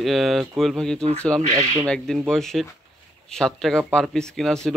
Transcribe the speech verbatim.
কোয়েল পাখি তুলছিলাম একদম একদিন বয়সের, সাত টাকা পার পিস কিনা ছিল।